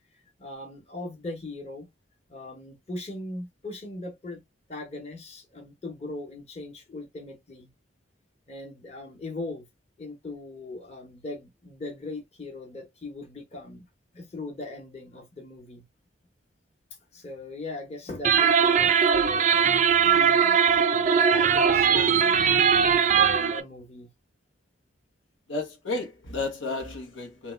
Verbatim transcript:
um, of the hero, um, pushing pushing the protagonist um, to grow and change ultimately, and um, evolve into um, the the great hero that he would become through the ending of the movie. So yeah, I guess that would be it for, for the movie. That's great. That's actually great.